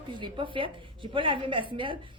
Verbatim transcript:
puis je l'ai pas faite. J'ai pas lavé ma semelle.